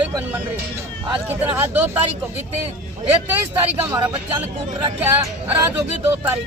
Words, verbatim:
आज कितना आज दो तारीख होगी, तेईस तारीख हमारा बच्चा ने कूट रखा है और आज होगी दो तारीख।